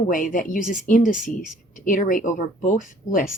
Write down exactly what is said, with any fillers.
way that uses indices to iterate over both lists